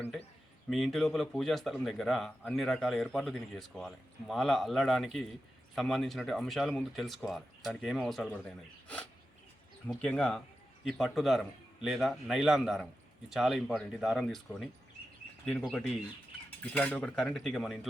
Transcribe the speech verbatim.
అంటే మీ ఇంటి లోపల పూజా స్థలం దగ్గర అన్ని రకాల ఏర్పాట్లు దీనికి చేసుకోవాలి. మాల అల్లడానికి సంబంధించినటువంటి అంశాలు ముందు తెలుసుకోవాలి, దానికి ఏమేమి అవసరాలు పడతాయి అనేది. ముఖ్యంగా ఈ పట్టు దారం లేదా నైలాన్ దారం, ఇది చాలా ఇంపార్టెంట్. ఈ దారం తీసుకొని దీనికి ఒకటి ఇట్లాంటి ఒకటి కరెంట్ తీగ మన ఇంట్లో